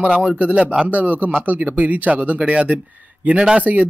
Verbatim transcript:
இருக்கிறதுல அந்த அளவுக்கு மக்கள் கிட்ட போய் ரீச் ஆகுதும் கிடையாது. என்னடா செய்ய